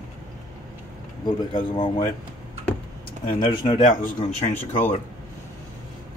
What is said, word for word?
A little bit goes a long way. And there's no doubt this is going to change the color.